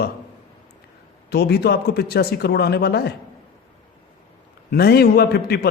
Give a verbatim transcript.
तो भी तो आपको पिचासी करोड़ आने वाला है। नहीं हुआ फिफ्टी